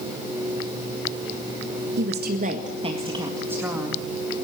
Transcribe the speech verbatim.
He was too late, thanks to Captain Strong.